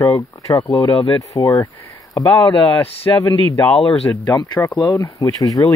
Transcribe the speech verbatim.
truck truckload of it for about uh, seventy dollars a dump truckload, which was really